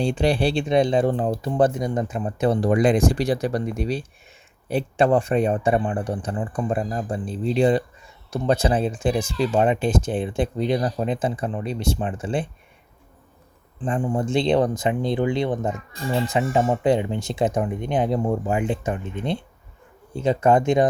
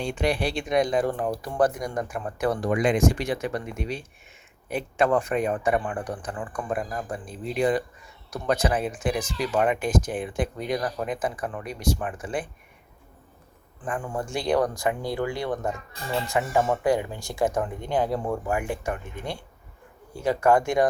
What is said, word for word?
ಸ್ನೇಹಿತರೆ, ಹೇಗಿದ್ರೆ ಎಲ್ಲರೂ? ನಾವು ತುಂಬ ದಿನದ ನಂತರ ಮತ್ತೆ ಒಂದು ಒಳ್ಳೆ ರೆಸಿಪಿ ಜೊತೆ ಬಂದಿದ್ದೀವಿ. ಎಗ್ ತವಾ ಫ್ರೈ ಯಾವ ಥರ ಮಾಡೋದು ಅಂತ ನೋಡ್ಕೊಂಬರೋಣ ಬನ್ನಿ. ವಿಡಿಯೋ ತುಂಬ ಚೆನ್ನಾಗಿರುತ್ತೆ, ರೆಸಿಪಿ ಭಾಳ ಟೇಸ್ಟಿಯಾಗಿರುತ್ತೆ. ವಿಡಿಯೋನ ಕೊನೆ ತನಕ ನೋಡಿ, ಮಿಸ್ ಮಾಡ್ದಲೆ. ನಾನು ಮೊದಲಿಗೆ ಒಂದು ಸಣ್ಣ ಈರುಳ್ಳಿ, ಒಂದು ಅರ್ಧ ಒಂದು ಸಣ್ಣ ಟೊಮೊಟೊ, ಎರಡು ಮೆಣಸಿನ್ಕಾಯಿ ತೊಗೊಂಡಿದ್ದೀನಿ. ಹಾಗೆ ಮೂರು ಬಾಲ್ಡ್ ಎಗ್ ತೊಗೊಂಡಿದ್ದೀನಿ. ಈಗ ಕಾದಿರೋ